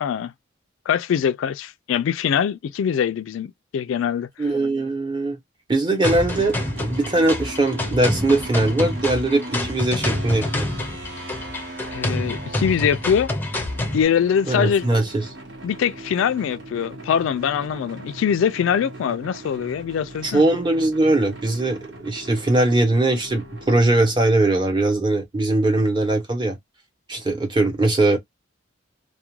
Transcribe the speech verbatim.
Ha. Kaç vize kaç? Yani bir final iki vizeydi bizim genelde. Hmm, bizde genelde bir tane şu an dersinde final var. Diğerleri hep iki vize şeklinde yapıyor. Ee, iki vize yapıyor. Diğerleri sadece yani finalsiz. Bir tek final mi yapıyor? Pardon ben anlamadım. İki vize final yok mu abi? Nasıl oluyor ya? Bir daha söylesene. Çoğunda bizde öyle. Bizde işte final yerine işte proje vesaire veriyorlar. Biraz da hani bizim bölümle de alakalı ya. İşte atıyorum mesela